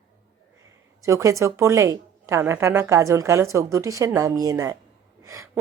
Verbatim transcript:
চোখে চোখ পড়লেই টানা টানা কাজল কালো চোখ দুটি সে নামিয়ে নেয়।